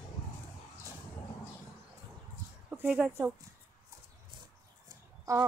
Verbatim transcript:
Okay guys, so um